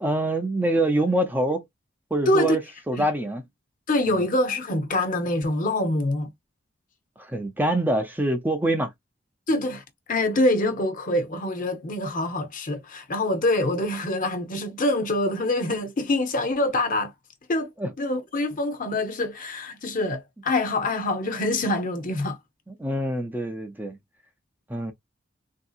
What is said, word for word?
呃，那个油馍头儿或者对对说手抓对饼。对，有一嗯，个是很干的那种烙馍。很干的是锅盔嘛？对对，哎，对，就锅盔，然后我觉得那个好好吃。然后我对我对河南就是郑州的那边的印象又大大又又疯疯狂的，就是就是爱好爱好，就很喜欢这种地方。嗯，对对对，嗯。